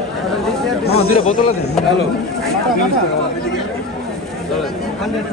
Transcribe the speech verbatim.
हाँ दुटा बोतल हेलो